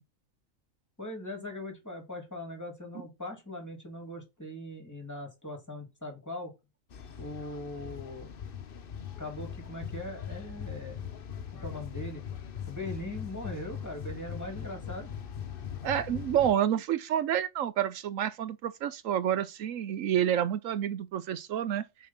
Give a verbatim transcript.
Pois é, só que eu vou te, fa- pode falar um negócio, eu não, particularmente, eu não gostei e na situação, sabe qual? O, acabou que, como é que é? É, como que é o nome dele? O Berlim morreu, cara, o Berlim era o mais engraçado. É, bom, eu não fui fã dele, não, cara. Eu sou mais fã do professor. Agora sim, e ele era muito amigo do professor, né?